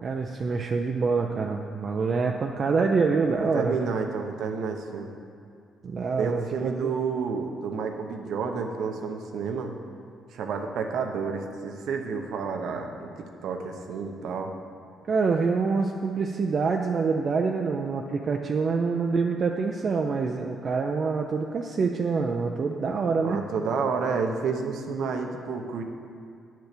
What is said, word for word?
Cara, esse filme é show de bola, cara. O bagulho é pancadaria, viu? Da Vou hora. terminar então, vou terminar esse filme. Da Tem um hora. filme do, do Michael B. Jordan que lançou no cinema, chamado Pecadores. Não sei se você viu falar lá no TikTok assim e tal. Cara, eu vi umas publicidades, na verdade, né, no, no aplicativo, mas não, não dei muita atenção, mas o cara é um ator do cacete, né, mano? Um ator da hora, Ah, né? toda hora, é, ele fez um filme aí, tipo,